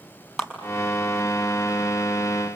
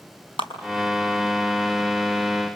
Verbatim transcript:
(no speech)